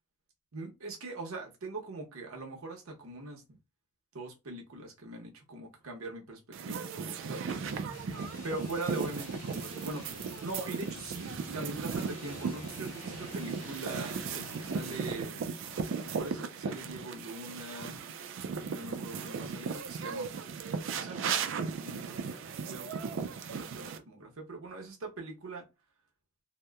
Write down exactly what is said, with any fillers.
Mm, Es que, o sea, tengo como que a lo mejor hasta como unas dos películas que me han hecho como que cambiar mi perspectiva sobre esta película. Pero fuera de obviamente como, bueno, no, y de hecho sí, también tratan de tiempo, ¿no? ¿Viste esta película que sale, parece que sale Diego Luna, no me acuerdo cómo va a salir, que se llama, esa- esa- esa- demografía, pero bueno, es esta película